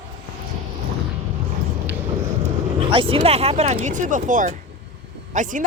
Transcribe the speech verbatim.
I seen that happen on YouTube before. I seen that.